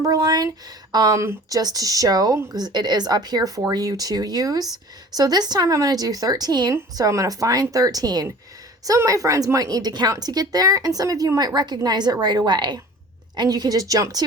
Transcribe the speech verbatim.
number line, um, just to show, because it is up here for you to use. So this time I'm going to do thirteen, so I'm going to find thirteen. Some of my friends might need to count to get there, and some of you might recognize it right away. And you can just jump to